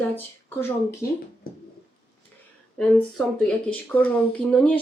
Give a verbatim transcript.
dać korzonki, więc są tu jakieś korzonki, no nie